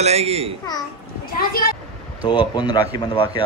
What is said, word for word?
तो अपन राखी बंधवा के